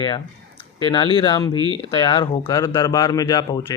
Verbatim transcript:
गया। तेनालीराम भी तैयार होकर दरबार में जा पहुँचे।